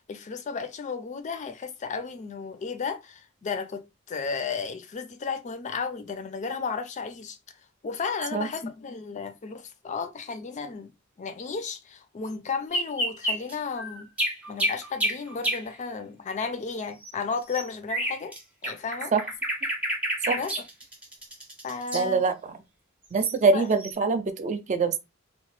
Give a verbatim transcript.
الفلوس ما بقتش موجودة هيحس قوي انه ايه ده. ده انا كنت آه، الفلوس دي طلعت مهمة قوي، ده انا من غيرها ما اعرفش اعيش. وفعلا انا صح. بحس ان الفلوس اه تخلينا ن- نعيش ونكمل، وتخلينا ما نبقاش قادرين برضو ان احنا هنعمل ايه، يعني هنقعد كده مش بنعمل حاجة، يعني فاهمة. صح. صح. بس ف لا لا لا، ناس غريبة اللي فعلا بتقول كده بس.